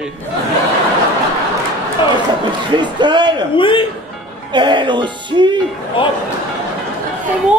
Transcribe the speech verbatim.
Oh, ça s'appelle Christelle. Oui. Elle aussi. Oh. C'est moi.